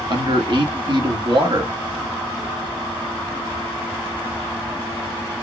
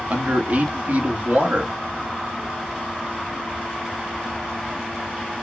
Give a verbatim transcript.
under eight feet of water.